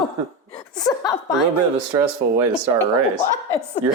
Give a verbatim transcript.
So finally, a little bit of a stressful way to start a race. It was. You're